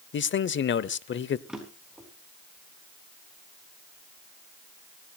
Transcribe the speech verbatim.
These things he noticed, but he could...